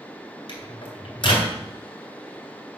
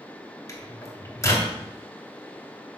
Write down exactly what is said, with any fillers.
(no speech)